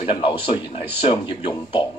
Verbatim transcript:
一流雖然係商業用磅。